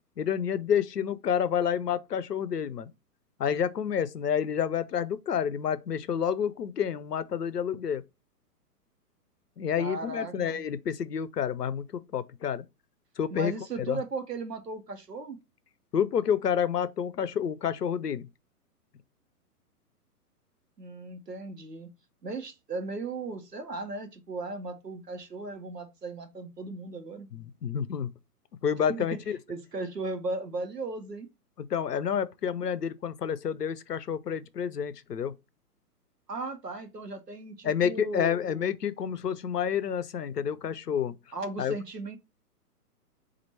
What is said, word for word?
Ironia do destino, o cara vai lá e mata o cachorro dele, mano. Aí já começa, né? Aí ele já vai atrás do cara. Ele mata, mexeu logo com quem? Um matador de aluguel. E aí começa, Caraca, né? mano. Ele perseguiu o cara, mas muito top, cara. Super Mas isso recomendo, tudo ó. é porque ele matou o cachorro? Tudo porque o cara matou o cachorro, o cachorro dele. Hum, entendi. Meio, é meio, sei lá, né? Tipo, ah, matou o cachorro, eu vou matar, sair matando todo mundo agora. Foi basicamente isso. Esse cachorro é va- valioso, hein? Então, é, não, é porque a mulher dele, quando faleceu, deu esse cachorro pra ele de presente, entendeu? Ah, tá. Então já tem, É meio que, é, é tipo, meio que como se fosse uma herança, entendeu? O cachorro. algo Aí, o- sentimental.